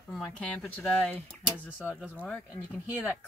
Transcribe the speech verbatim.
from my camper today has decided it doesn't work, and you can hear that